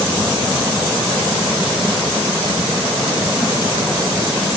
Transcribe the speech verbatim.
(no speech)